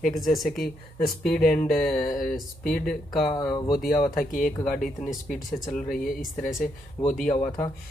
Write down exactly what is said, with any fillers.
एक जैसे कि स्पीड एंड स्पीड का वो दिया हुआ था कि एक गाड़ी इतनी स्पीड से चल रही है, इस तरह से वो दिया हुआ था।